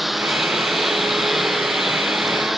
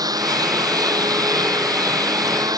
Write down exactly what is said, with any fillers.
(no speech)